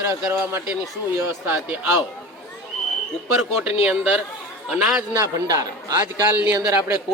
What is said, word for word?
કરવા માટેની શું વ્યવસ્થા હતી? આવો ઉપરકોટની અંદર અનાજના ભંડાર આજકાલની અંદર આપણે